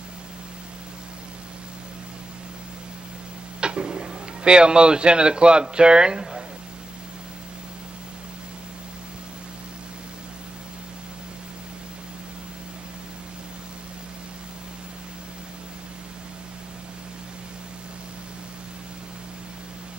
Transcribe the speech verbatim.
Field moves into the club turn.